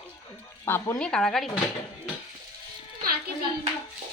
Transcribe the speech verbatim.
পাপড় নিয়ে কাড়াকাড়ি করছে।